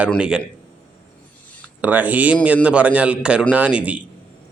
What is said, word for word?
കാരുണികൻ. റഹീം എന്ന് പറഞ്ഞാൽ കരുണാനിധി.